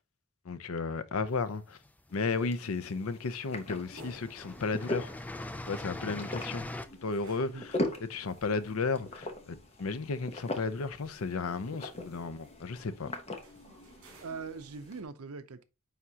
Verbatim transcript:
Donc euh, à voir, hein. Mais oui, c'est c'est une bonne question. Donc, il y a aussi ceux qui sentent pas la douleur. Tu vois, c'est un peu la même question. Tout le temps heureux, peut-être tu sens pas la douleur. Euh, Imagine quelqu'un qui sent pas la douleur, je pense que ça devient un monstre au bout d'un moment. Enfin, je sais pas. Euh, j'ai vu une entrevue avec quelqu'un.